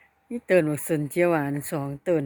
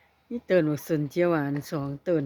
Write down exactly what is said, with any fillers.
นี่ต้นบักสนเจียวหวานสองต้น